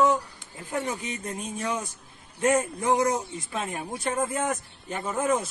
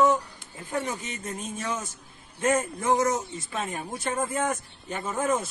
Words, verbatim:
el Fernokit de niños de Logro Hispania. Muchas gracias y acordaros.